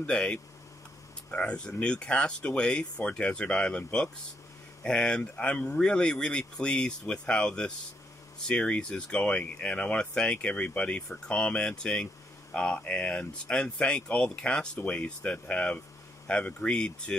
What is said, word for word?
Day, there's a new Castaway for Desert Island Books, and I'm really, really pleased with how this series is going. And I want to thank everybody for commenting, uh, and and thank all the castaways that have have agreed to